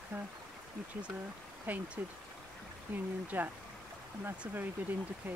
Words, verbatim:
uh, which is a painted Union Jack, and that's a very good indicator.